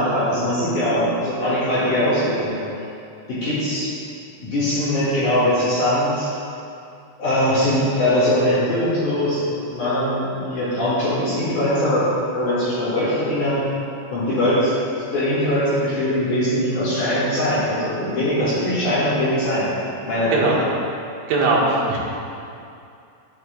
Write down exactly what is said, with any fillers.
Das wissen die auch, so alle Quartiere ausgedrückt. Die Kids wissen nicht genau, wer sie sind, äh, sind teilweise orientierungslos. Ich meine, ihr Traumjob ist Influencer, da wollen sie schnell Geld verdienen. Und die Welt der Influencer besteht im Wesentlichen aus Schein und Sein. Also weniger viel Schein und wenig Sein, meiner Meinung nach. Genau.